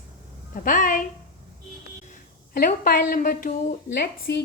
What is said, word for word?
Bye-bye. Hello, pile number two. Let's see